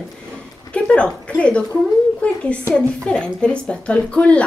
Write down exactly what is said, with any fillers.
che però credo comunque che sia differente rispetto al collage